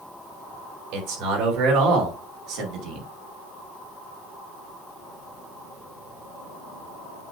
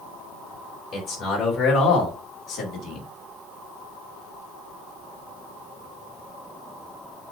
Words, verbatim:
"It's not over at all," said the Dean.